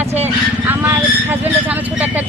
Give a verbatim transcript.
আছে, আমার হাজব্যান্ড আছে, আমার ছোট একটা